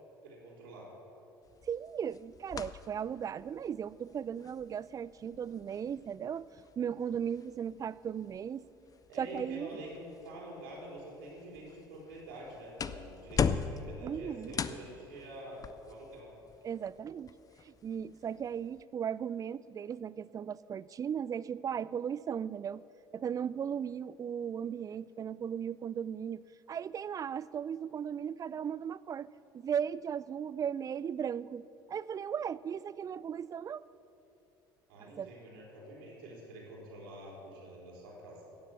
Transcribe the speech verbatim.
Ele controlava. Sim, cara, tipo, é alugado, mas eu tô pagando meu aluguel certinho todo mês, entendeu? O meu condomínio tá sendo pago todo mês. Só que É, e pela aí. lei, como tá alugado, você tem o direito de propriedade, né? O direito de propriedade é Uhum. seu durante a, o aluguel. Exatamente. E, só que aí, tipo, o argumento deles na questão das cortinas é tipo, ah, é poluição, entendeu? É para não poluir o ambiente, para não poluir o condomínio. Aí tem lá as torres do condomínio, cada uma de uma cor: verde, azul, vermelho e branco. Aí eu falei, ué, isso aqui não é poluição, não? Ah, não Nossa, tem o menor cabimento eles querer controlar a rotina dentro da sua casa.